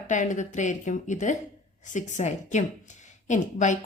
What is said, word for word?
Correct ആയത് എത്രയായിരിക്കും? ഇത് സിക്സ് ആയിരിക്കും. ഇനി y